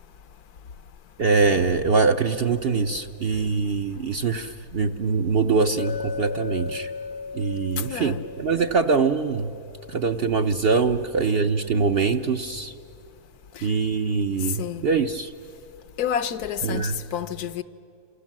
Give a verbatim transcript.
É, eu acredito muito nisso. E isso me, me mudou assim completamente. E, É. enfim, mas é cada um, cada um tem uma visão, aí a gente tem momentos, e, e Sim. é isso. Eu acho interessante esse ponto de vista.